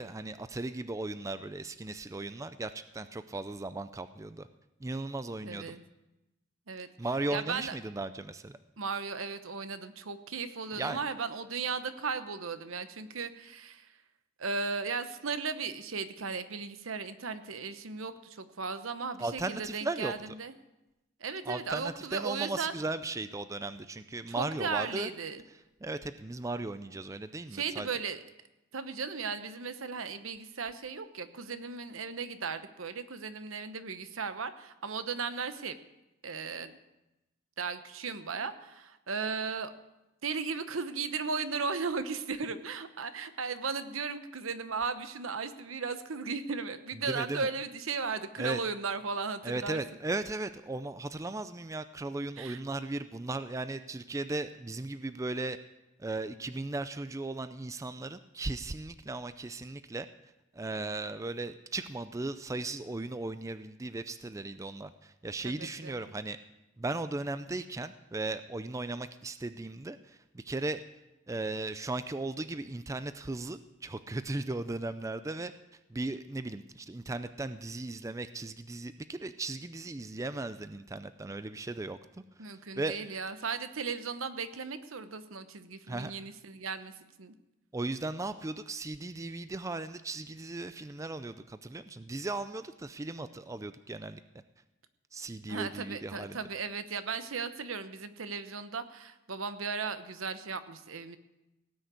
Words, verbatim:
Hani Atari gibi oyunlar, böyle eski nesil oyunlar gerçekten çok fazla zaman kaplıyordu. İnanılmaz oynuyordum. Evet. Evet. Mario Ya oynamış ben mıydın daha önce mesela? Mario evet oynadım. Çok keyif alıyordum. Var Yani ya ben o dünyada kayboluyordum ya. Çünkü e, yani sınırlı bir şeydik, hani bilgisayara, internete erişim yoktu çok fazla ama bir şekilde denk alternatifler yoktu. geldiğimde. Evet evet yoktu ve Alternatiflerin o olmaması yüzden güzel bir şeydi o dönemde. Çünkü çok Mario vardı. değerliydi. Evet, hepimiz Mario oynayacağız, öyle değil mi? Şeydi Sadece böyle, tabii canım, yani bizim mesela hani bilgisayar şey yok ya, kuzenimin evine giderdik, böyle kuzenimin evinde bilgisayar var ama o dönemler şey e, daha küçüğüm baya. E, Deli gibi kız giydirme oyunları oynamak istiyorum. Yani bana diyorum ki kuzenime, abi şunu açtı biraz kız giydirme. Bir değil mi, dönemde değil mi? öyle bir şey vardı, kral Evet. oyunlar falan, Evet evet hatırlarsın. evet evet Olma, hatırlamaz mıyım ya, Kral Oyun, Oyunlar bir, bunlar yani Türkiye'de bizim gibi böyle e, iki binler çocuğu olan insanların kesinlikle ama kesinlikle e, böyle çıkmadığı sayısız oyunu oynayabildiği web siteleriydi onlar. Ya şeyi Tabii ki. düşünüyorum, hani ben o dönemdeyken ve oyun oynamak istediğimde bir kere e, şu anki olduğu gibi internet hızı çok kötüydü o dönemlerde ve bir ne bileyim işte internetten dizi izlemek, çizgi dizi, bir kere çizgi dizi izleyemezdin internetten, öyle bir şey de yoktu. Mümkün Ve değil ya. Sadece televizyondan beklemek zorundasın o çizgi filmin yenisini gelmesi için. o yüzden ne yapıyorduk? C D, D V D halinde çizgi dizi ve filmler alıyorduk, hatırlıyor musun? Dizi almıyorduk da film atı alıyorduk genellikle. C D ve Ha tabii D V D ta- halinde. tabii evet ya, ben şey hatırlıyorum, bizim televizyonda babam bir ara güzel şey yapmıştı, evimi